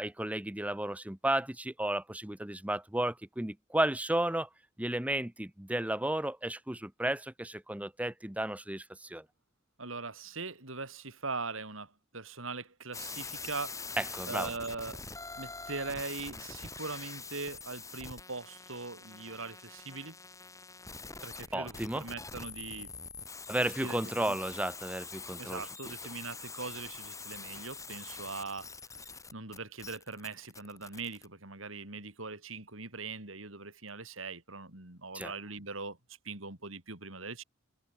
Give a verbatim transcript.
i colleghi di lavoro simpatici, ho la possibilità di smart working, quindi quali sono gli elementi del lavoro, escluso il prezzo, che secondo te ti danno soddisfazione? Allora, se dovessi fare una personale classifica, Ecco, bravo. uhm, metterei sicuramente al primo posto gli orari flessibili, perché credo che mi Ottimo. permettano di Avere più gestire controllo, esatto, avere più controllo su esatto, tutto. determinate cose riesci a gestirle meglio. Penso a non dover chiedere permessi per andare dal medico, perché magari il medico alle cinque mi prende, io dovrei finire alle sei, però, mhmm, ho Cer l'orario libero, spingo un po' di più prima delle cinque.